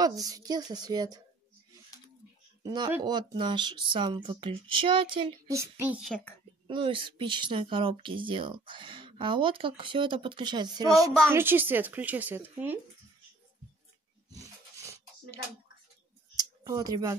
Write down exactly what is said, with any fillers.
Вот засветился свет. На, Вы... Вот наш сам выключатель. Из спичек. Ну, из спичечной коробки сделал. А вот как все это подключается. Сереж, включи свет, включи свет. М? Вот, ребят.